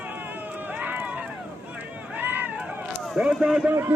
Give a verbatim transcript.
Go, go, go.